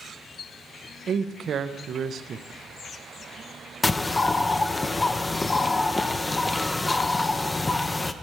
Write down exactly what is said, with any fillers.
Eighth characteristic.